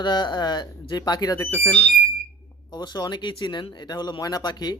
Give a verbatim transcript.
আপনারা যে পাখিটা দেখতেছেন অবশ্য অনেকেই চিনেন, এটা হলো ময়না পাখি।